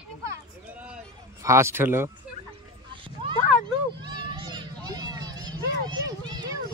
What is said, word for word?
First হলো।